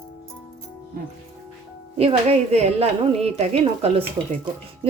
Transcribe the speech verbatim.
ಇವಾಗ ಇದು ಎಲ್ಲನೂ ನೀಟಾಗಿ ನಾವು ಕಲಿಸ್ಕೋಬೇಕು.